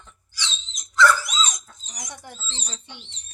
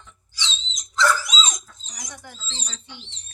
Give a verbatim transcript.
I thought that these are feet.